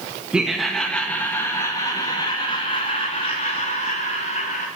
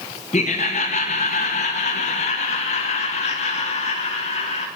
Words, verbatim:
Yeah.